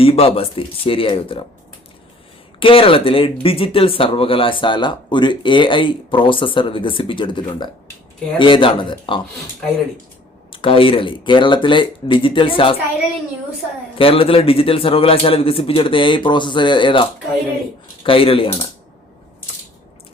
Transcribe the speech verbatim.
ദീപ ബസ്തി ശരിയായ ഉത്തരം. കേരളത്തിലെ ഡിജിറ്റൽ സർവകലാശാല ഒരു എ ഐ പ്രോസസർ വികസിപ്പിച്ചെടുത്തിട്ടുണ്ട്. ഏതാണത്? ആ കൈരളി. കൈരളി. കേരളത്തിലെ ഡിജിറ്റൽ കേരളത്തിലെ ഡിജിറ്റൽ സർവകലാശാല വികസിപ്പിച്ചെടുത്ത എ ഐ പ്രോസസർ ഏതാ? കൈരളിയാണ്.